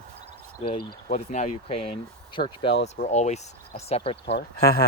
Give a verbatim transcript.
the what is now Ukraine, church bells were always a separate part.